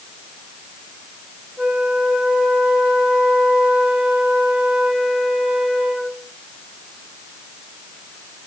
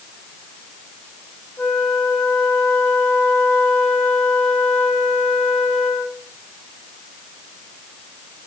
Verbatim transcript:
(no speech)